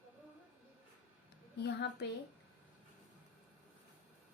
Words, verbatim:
यहाँ पे